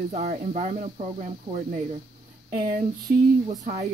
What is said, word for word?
is our environmental program coordinator, and she was hired